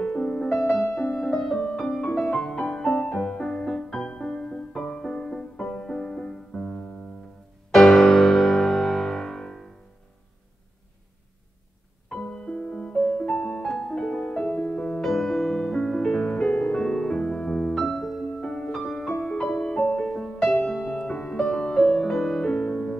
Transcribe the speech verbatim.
(no speech)